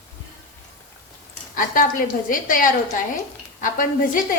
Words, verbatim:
आता आपले भजे तयार होत आहे. आपण भजे